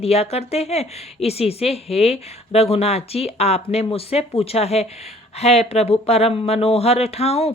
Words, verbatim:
दिया करते हैं। इसी से हे रघुनाथ जी, आपने मुझसे पूछा है है प्रभु परम मनोहर ठाऊं,